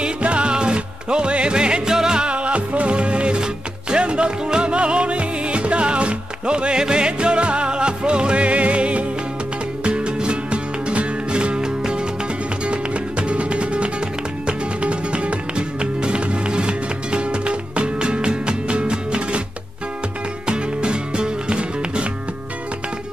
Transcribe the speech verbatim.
No debes llorar las flores, siendo tú la más bonita, no debes llorar las flores.